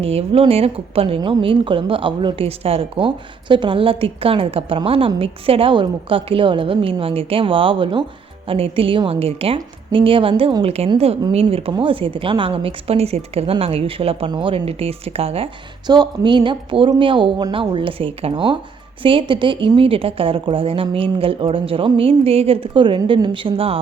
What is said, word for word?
நீங்கள் எவ்வளோ நேரம் குக் பண்ணுறீங்களோ மீன் குழம்பு அவ்வளோ டேஸ்ட்டாக இருக்கும். ஸோ இப்போ நல்லா திக்கானதுக்கப்புறமா நான் மிக்சடாக ஒரு முக்கால் கிலோ அளவு மீன் வாங்கியிருக்கேன். வாவலும் நெத்திலியும் வாங்கியிருக்கேன். நீங்கள் வந்து உங்களுக்கு எந்த மீன் விருப்பமோ அதை சேர்த்துக்கலாம். நாங்கள் மிக்ஸ் பண்ணி சேர்த்துக்கிறது தான் நாங்கள் யூஸ்வலாக பண்ணுவோம் ரெண்டு டேஸ்ட்டுக்காக. ஸோ மீனை பொறுமையாக ஒவ்வொன்றா உள்ளே சேர்க்கணும். சேர்த்துட்டு இம்மீடியட்டாக கிளறக்கூடாது, ஏன்னா மீன்கள் உடஞ்சிரும். மீன் வேகிறதுக்கு ஒரு ரெண்டு நிமிஷம் தான்